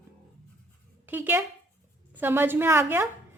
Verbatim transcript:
ठीक है, समझ में आ गया।